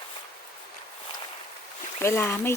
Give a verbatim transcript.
เวลาไม่